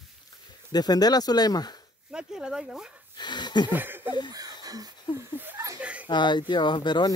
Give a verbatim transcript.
Defendela, Zuleima. No, que le doy, ¿no? Ay, tío, Verónica.